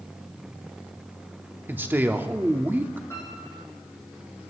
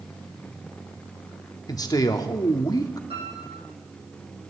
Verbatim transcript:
Can stay a whole week.